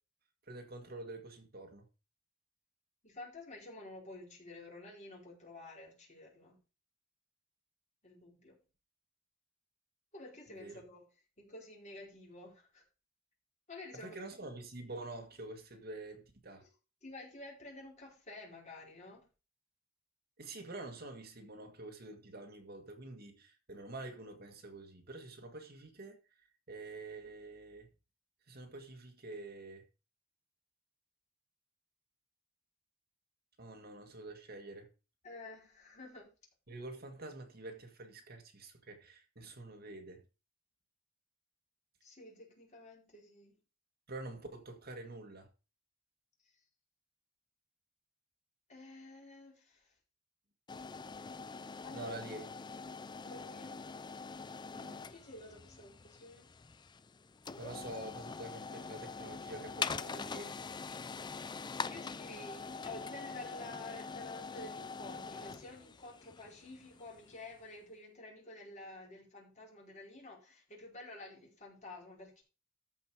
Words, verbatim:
Prende il controllo delle cose intorno. Il fantasma, diciamo, non lo puoi uccidere, però là lì non puoi provare a ucciderlo, nel dubbio. Tu perché sei Vero. pensato in così in negativo? Magari Ma sono... perché non sono visti di buon occhio queste due entità? Ti vai, ti vai a prendere un caffè, magari, no? Eh sì, però non sono viste di buon occhio queste due entità ogni volta, quindi è normale che uno pensa così. Però se sono pacifiche, eh, se sono pacifiche... Oh no, non so cosa scegliere. Eh, Perché col fantasma ti diverti a fare gli scherzi visto che nessuno vede. sì, tecnicamente sì. Però non può toccare nulla. Eh, No, la lì. oddio, perché sei arrivato a questa conclusione? Non lo so, tutta la tecnologia che può essere Io ti direi, allora, dipende dalla, dalla natura dell'incontro, se sia un incontro pacifico, amichevole, che puoi diventare amico del, del fantasma o dell'alieno, è più bello la- il fantasma, perché